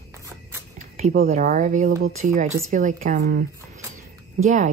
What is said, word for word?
people that are available to you. I just feel like, um, yeah,